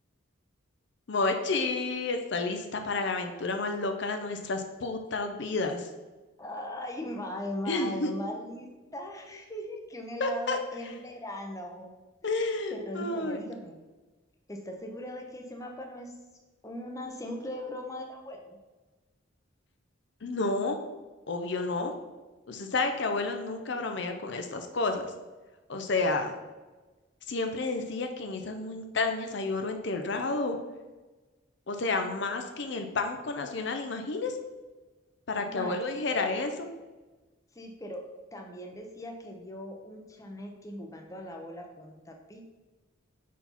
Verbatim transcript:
Mochi, ¿está lista para la aventura más loca de nuestras putas vidas? Ay, mae, mae, malita, que un helado en verano. Pero dígame, Ay, dígame, ¿está segura de que ese mapa no es una simple broma del abuelo? no, obvio no. Usted sabe que abuelo nunca bromea con estas cosas. O sea, siempre decía que en esas montañas hay oro enterrado. O sea, más que en el Banco Nacional, imagínese, para que Mae, abuelo dijera eso. sí, pero también decía que vio un chaneque jugando a la bola con un tapí.